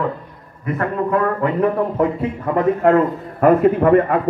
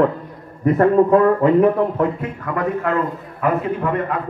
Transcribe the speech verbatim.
দিচাংমুখৰ অন্যতম শৈক্ষিক সামাজিক আৰু সাংস্কৃতিকভাৱে